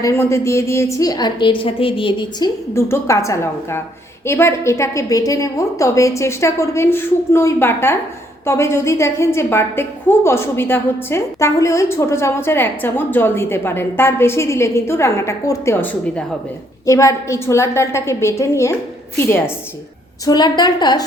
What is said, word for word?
এর মধ্যে দিয়ে দিয়েছি আর এর সাথেই দিয়ে দিচ্ছি দুটো কাঁচা লঙ্কা। এবার এটাকে বেটে নেব, তবে চেষ্টা করবেন শুকনোই বাটার। তবে যদি দেখেন যে বাটতে খুব অসুবিধা হচ্ছে তাহলে ওই ছোট চামচের এক চামচ জল দিতে পারেন, তার বেশি দিলে কিন্তু রান্নাটা করতে অসুবিধা হবে। এবার এই ছোলার ডালটাকে বেটে নিয়ে ফিরে আসছি। ছোলার ডালটা